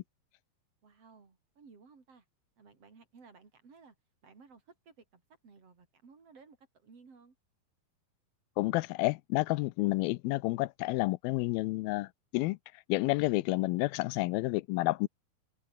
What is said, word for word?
Wow! Có nhiều quá hông ta? Là bạn bạn hay hay là bạn cảm thấy là bạn bắt đầu thích cái việc đọc sách này rồi và cảm hứng nó đến một cách tự nhiên hơn? Cũng có thể, nó có mình nghĩ nó cũng có thể là một cái nguyên nhân, ơ, chính dẫn đến cái việc là mình rất sẵn sàng với cái việc mà đọc